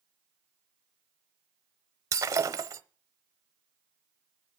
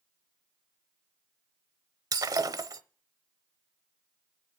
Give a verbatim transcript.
(no speech)